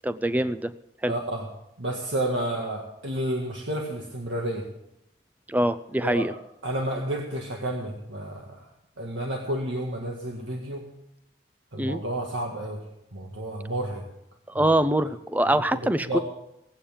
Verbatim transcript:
طب ده جامد، ده حلو. اه بس ما المشكله في الاستمراريه. اه دي حقيقة. اه انا ما قدرتش اكمل ما ان انا كل يوم انزل فيديو. امم الموضوع صعب قوي، موضوع مرهق. اه مرهق، او حتى مش كل وبتبقى